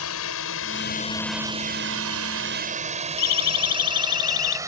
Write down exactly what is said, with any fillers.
(no speech)